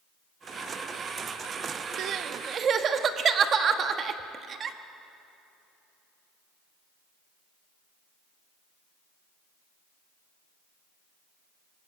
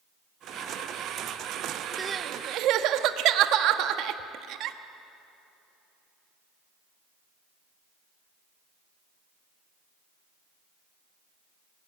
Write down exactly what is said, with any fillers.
(no speech)